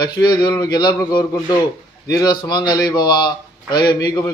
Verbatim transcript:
లక్ష్మీ దేవునికి ఎల్లప్పుడూ కోరుకుంటూ దీర్ఘ సుమంగళి భవ. అలాగే మీకు